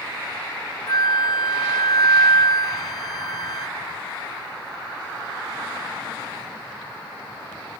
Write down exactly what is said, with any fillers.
(no speech)